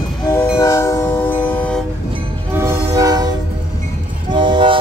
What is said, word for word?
(no speech)